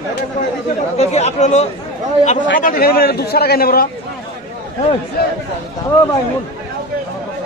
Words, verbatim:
দেখি আপনি হলো আপনি সারা পাল্টি খেয়ে দুধ সারা খাই না বড় ও ভাই